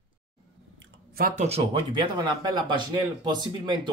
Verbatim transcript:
Fatto ciò, voglio piatare una bella bacinella, possibilmente